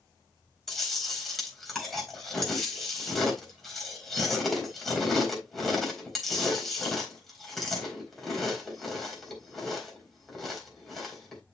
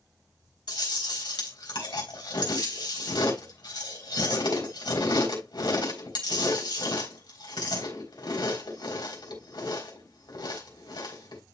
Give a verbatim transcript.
(no speech)